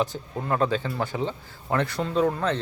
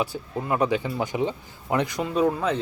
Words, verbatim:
আছে। ওড়নাটা দেখেন মাশাআল্লাহ অনেক সুন্দর ওড়না।